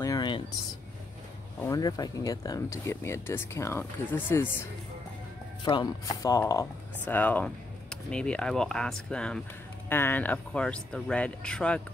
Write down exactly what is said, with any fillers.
clearance. I wonder if I can get them to get me a discount because this is from fall, so maybe I will ask them. And of course the red truck